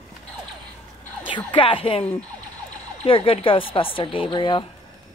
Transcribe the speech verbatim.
You got him. You're a good Ghostbuster, Gabriel.